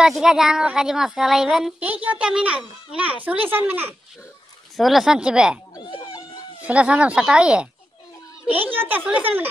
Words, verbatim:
Jika jangan kaji masalah even. Iki oke mina, mina solution mina. Solution cibe. Solution tuh setahu ya? Iki oke solution mina.